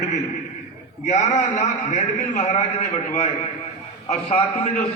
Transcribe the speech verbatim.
ग्यारह लाख हैंडबिल महाराज ने बंटवाए और साथ में जो